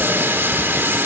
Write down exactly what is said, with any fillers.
(no speech)